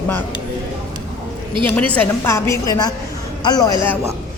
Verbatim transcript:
มากนี่ยังไม่ได้ใส่น้ำปลาพริกเลยนะอร่อยแล้วอะ